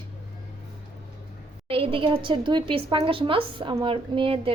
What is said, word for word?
এইদিকে হচ্ছে দুই পিস পাঙ্গাস মাছ আমার মেয়েদের